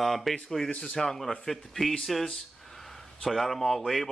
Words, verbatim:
Uh, basically, this is how I'm going to fit the pieces. So I got them all labeled.